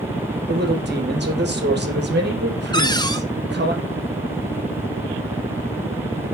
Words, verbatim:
The little demons are the source of as many good priests.